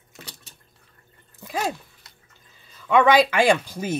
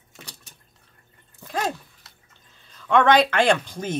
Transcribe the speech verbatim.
Okay. All right, I am pleased.